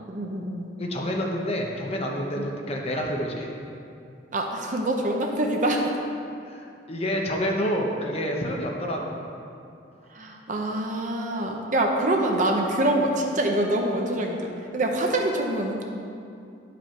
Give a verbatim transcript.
이 정해놨는데 정해놨는데도 그냥 내가 별로지. 아, 너 좋은 남편이다. 이게 정해도 그게 소용이 없더라고. 아, 야, 그러면 나는 그런 거 진짜 이거 너무 원초적인데. 근데 화장실 청소는?